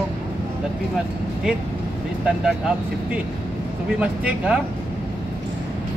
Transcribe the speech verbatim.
that we must hit the standard of safety. So we must check, huh?